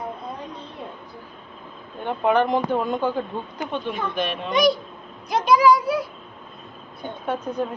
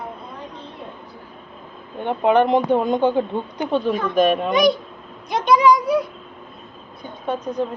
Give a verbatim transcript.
এরা পাড়ার মধ্যে অন্য কাউকে ঢুকতে পর্যন্ত দেয় না।